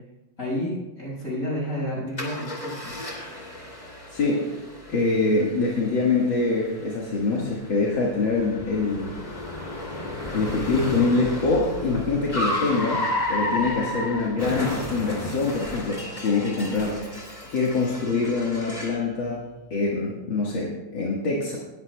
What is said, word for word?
Ahí enseguida deja de dar vida a nosotros. Sí, eh, definitivamente es así, ¿no? Si es que deja de tener el, el, el efectivo disponible, o imagínate que lo tenga, pero tiene que hacer una gran inversión, por ejemplo, tiene que comprar, quiere construir una nueva planta en, no sé, en Texas,